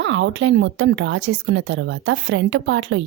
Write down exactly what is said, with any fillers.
outline మొత్తం draw చేసుకున్న తర్వాత ఫ్రంట్ పార్ట్లో